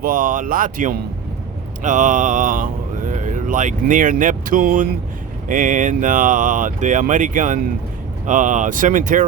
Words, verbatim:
Uh, Latium, uh, like near Neptune, and uh, the American uh, cemetery.